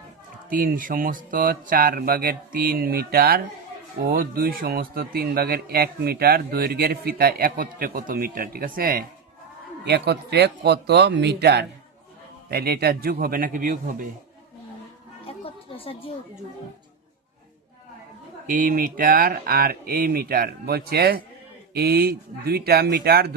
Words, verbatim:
তিন সমস্ত চার ভাগের তিন মিটার ও দুই সমস্ত তিন ভাগের এক মিটার দৈর্ঘ্যের ফিতা একত্রে কত মিটার? ঠিক আছে, একত্রে কত মিটার? তাইলে এটা যোগ হবে নাকি বিয়োগ হবে? এই মিটার আর এই মিটার বলছে এই দুইটা মিটার